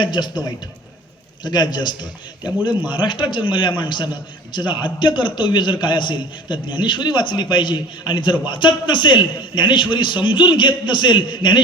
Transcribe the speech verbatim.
सगळ्यात जास्त वाईट, सगळ्यात जास्त. त्यामुळे महाराष्ट्रात जन्मलेल्या माणसानं त्याचं आद्य कर्तव्य जर काय असेल तर ज्ञानेश्वरी वाचली पाहिजे. आणि जर वाचत नसेल, ज्ञानेश्वरी समजून घेत नसेल, ज्ञानेश्वरी